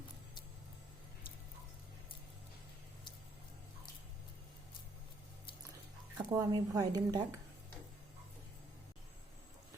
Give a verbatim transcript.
আকৌ আমি ভৰাই দিম তাক।